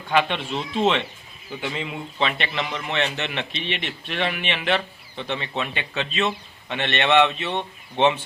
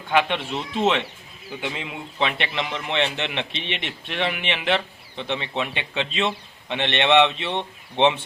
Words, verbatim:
ખાતર જોતું હોય તો તમે હું કોન્ટેક્ટ નંબર મોય અંદર નખી દઈએ ડિસ્ક્રિપ્શનની અંદર, તો તમે કોન્ટેક્ટ કરજો અને લેવા આવજો. ગોમ